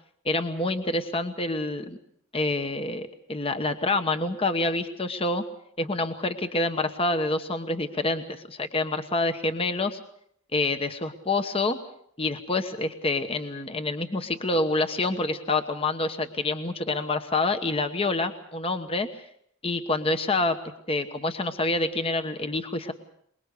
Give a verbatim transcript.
Era muy interesante el, eh, la, la trama. Nunca había visto yo. Es una mujer que queda embarazada de dos hombres diferentes, o sea, queda embarazada de gemelos eh, de su esposo y después este, en, en el mismo ciclo de ovulación, porque ella estaba tomando, ella quería mucho quedar embarazada y la viola un hombre y cuando ella, este, como ella no sabía de quién era el, el hijo y